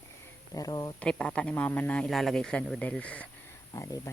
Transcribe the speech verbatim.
Pero trip ata ni mama na ilalagay sa noodles. Ah, diba?